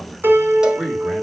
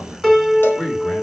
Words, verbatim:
Where are you, Grant?